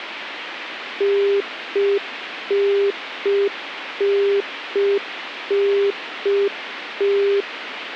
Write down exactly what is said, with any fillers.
(no speech)